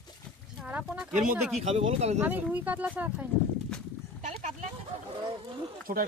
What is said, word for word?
সারা পোনা খাই। এর মধ্যে কি খাবে বলো তাহলে? আমি রুই কাতলা ছাড়া খাই না। তাহলে কাতলা একটা ছোট